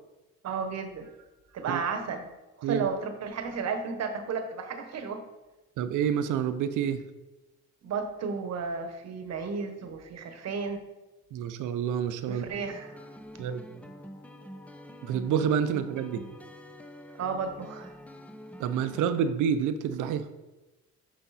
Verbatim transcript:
اه جدا، تبقى عسل. خصوصا ايه؟ لو تربي الحاجه عشان عارف انت هتاكلها بتبقى حاجه حلوه. طب ايه مثلا ربيتي ايه؟ بط، وفي معيز، وفي خرفان، ما شاء الله ما شاء الله. وفراخ. بتطبخي بقى انت من الحاجات دي؟ اه بطبخ. طب ما الفراخ بتبيض ليه بتذبحيها؟